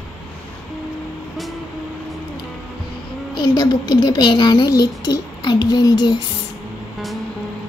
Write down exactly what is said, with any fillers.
എൻ്റെ ബുക്കിൻ്റെ പേരാണ് ലിറ്റിൽ അഡ്വെഞ്ചേഴ്സ്.